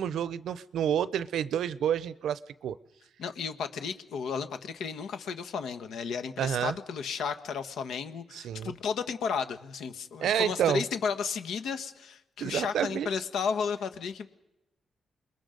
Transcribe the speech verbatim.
um jogo e no, no outro ele fez dois gols e a gente classificou. Não, e o Patrick, o Alan Patrick, ele nunca foi do Flamengo, né? Ele era emprestado uhum. pelo Shakhtar ao Flamengo, Sim. tipo, toda a temporada. Assim, é, foram então... umas três temporadas seguidas que Exatamente. o Shakhtar emprestava o Alan Patrick